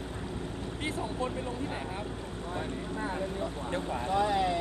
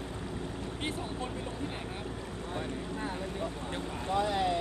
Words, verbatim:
พี่สองคนไปลงที่ไหนครับข้างหน้าแล้วเลี้ยวขวาเลี้ยวขวา